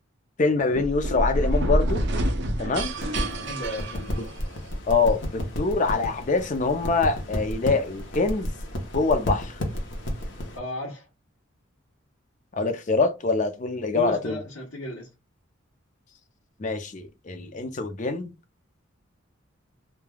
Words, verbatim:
فيلم ما بين يسرا وعادل امام برضو. تمام. اه بتدور على احداث ان هما آه، يلاقوا كنز جوه البحر. اه عارف. اقول لك اختيارات ولا هتقول الاجابه قول على اختيارات طول؟ عشان افتكر الاسم. ماشي، الانس والجن،